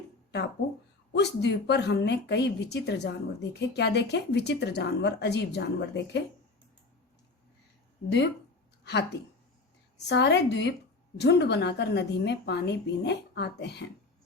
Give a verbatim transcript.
टापू। उस द्वीप पर हमने कई विचित्र जानवर देखे। क्या देखे? विचित्र जानवर, अजीब जानवर देखे। द्वीप हाथी। सारे द्वीप झुंड बनाकर नदी में पानी पीने आते हैं।